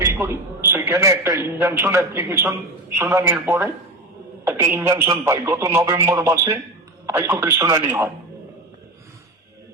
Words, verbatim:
করি, সেখানে একটা ইনজাংশন অ্যাপ্লিকেশন শুনানির পরে একটা ইনজাংশন পাই। গত নভেম্বর মাসে হাইকোর্টের শুনানি হয়।